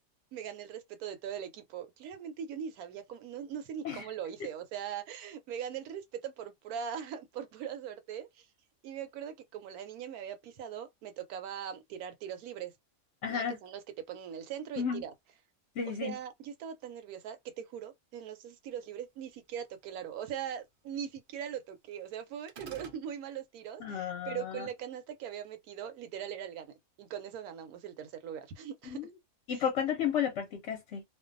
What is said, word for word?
me gané el respeto de todo el equipo. Claramente yo ni sabía cómo, no, no sé ni cómo lo hice, o sea, me gané el respeto por pura, por pura suerte. Y me acuerdo que como la niña me había pisado, me tocaba tirar tiros libres, ¿no? Que son los que te ponen en el centro y uh-huh. tiras. Sí, o sea, sí. yo estaba tan nerviosa que te juro, en los esos tiros libres ni siquiera toqué el aro, o sea, ni siquiera lo toqué, o sea, fue, fueron muy malos tiros, ah. pero con la canasta que había metido, literal era el gane, y con eso ganamos el tercer lugar. ¿Y por cuánto tiempo lo practicaste?